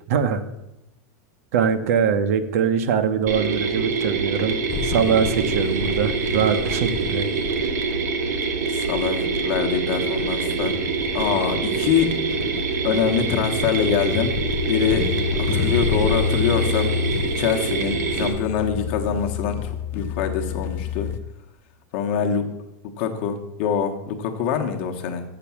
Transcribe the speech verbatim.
Kanka renkler harbi dolandırıcı dolandırıcılıktır diyorum. Salağı seçiyorum burada. Rahat bir şekilde. Salah verdiği performansla. Aa, iki önemli transferle geldim. Biri hatırlıyor, doğru hatırlıyorsam Chelsea'nin Şampiyonlar Ligi kazanmasından çok büyük faydası olmuştu. Romelu Lukaku. Yo, Lukaku var mıydı o sene?